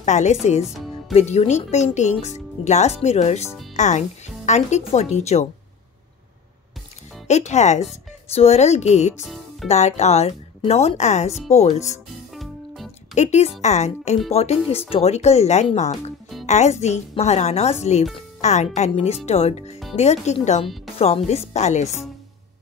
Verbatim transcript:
palaces with unique paintings, glass mirrors, and antique furniture. It has swirl gates that are known as poles. It is an important historical landmark as the Maharanas lived and administered their kingdom from this palace.